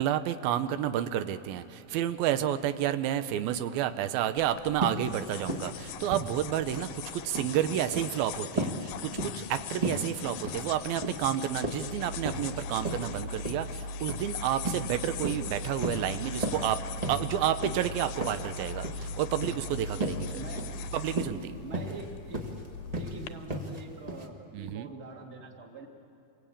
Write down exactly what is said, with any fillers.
अल्लाह पे काम करना बंद कर देते हैं। फिर उनको ऐसा होता है कि यार मैं फेमस हो गया, पैसा आ गया, अब तो मैं आगे ही बढ़ता जाऊंगा। तो आप बहुत बार देखना कुछ कुछ सिंगर भी ऐसे ही फ्लॉप होते हैं, कुछ कुछ एक्टर भी ऐसे ही फ्लॉप होते हैं। वो अपने आप पे काम करना, जिस दिन आपने अपने ऊपर काम करना बंद कर दिया, उस दिन आपसे बेटर कोई बैठा हुआ है लाइन में, जिसको आप जो आप पे चढ़ के आपको पार कर जाएगा, और पब्लिक उसको देखा करेगी। पब्लिक नहीं सुनती।